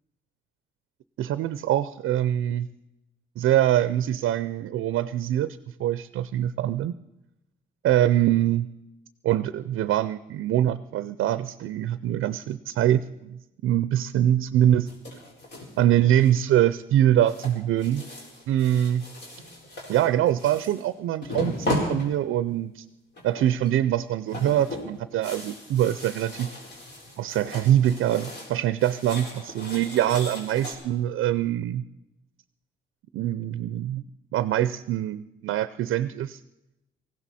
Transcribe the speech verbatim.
Ich habe mir das auch, ähm, sehr, muss ich sagen, romantisiert, bevor ich dorthin gefahren bin. Ähm, und wir waren 'n Monat quasi da, deswegen hatten wir ganz viel Zeit, uns 'n bisschen zumindest an den Lebens äh, Stil da zu gewöhnen. Hm, ja, genau, es war schon auch immer 'n Traumziel von mir und natürlich von dem, was man so hört. Man hat ja also Kuba ist ja relativ aus der Karibik ja wahrscheinlich das Land, was so medial am meisten, ähm hm, am meisten, na ja, präsent ist.